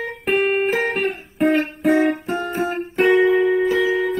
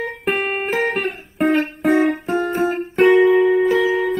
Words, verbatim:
(no speech)